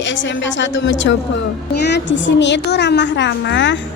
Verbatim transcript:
S M P satu Mejobo. Di sini itu ramah-ramah,